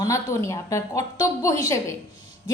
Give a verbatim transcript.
সনাতনী আপনার কর্তব্য হিসেবে